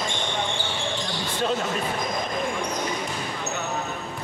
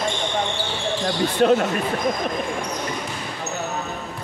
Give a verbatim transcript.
Nabiso, nabiso.